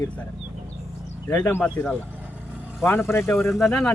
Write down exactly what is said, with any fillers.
ಇರ್ತಾರೆ ಎರಡನೇ ಮಾತಿರಲ್ಲ. ಕಾನ್ಫರೆಂಟ್ ಅವರಿಂದನೇ ನಾನು